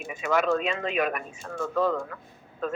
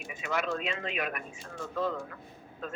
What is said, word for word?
se va rodeando y organizando todo, ¿no?